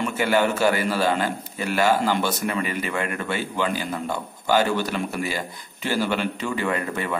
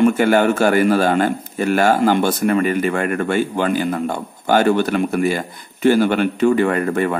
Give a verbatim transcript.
നമുക്ക് എല്ലാവർക്കും അറിയുന്നതാണ് എല്ലാ നമ്പേഴ്സിന്റെ ഇടയിൽ ഡിവൈഡഡ് ബൈ വൺ എന്നുണ്ടാവും. അപ്പൊ ആ രൂപത്തിൽ നമുക്ക് എന്ത് ചെയ്യാം, ടു എന്ന് പറഞ്ഞാൽ ടു ഡിവൈഡഡ് ബൈ വൺ